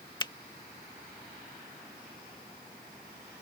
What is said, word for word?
(no speech)